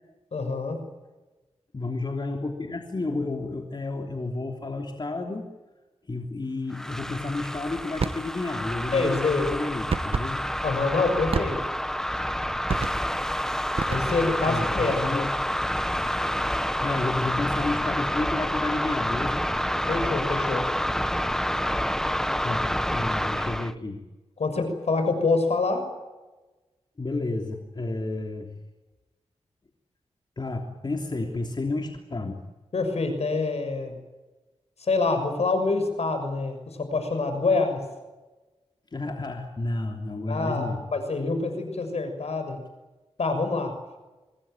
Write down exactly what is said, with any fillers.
Aham. Vamos jogar em um pouquinho. Assim, eu, eu, eu, é, eu- eu vou falar o estado e, e eu vou pensar no estado e tu vai ter que adivinhar. E eu vou Sei, começar com sei. ele, beleza? Aham, não, perfeito. Esse aí passa fora, né? Não, eu vou pensar no estado aqui e tu vai ter que adivinhar, beleza? Fechou, fechou. Tá, é, deixa eu ver aqui. Quando você falar que eu posso falar, Beleza. É, tá, pensei, pensei no estado. perfeito. É, sei lá, vou falar o meu estado, né? Eu sou apaixonado. Goiás. Não, não, Goiás Ah, não. vai ser eu pensei que tinha acertado. Tá, vamos lá.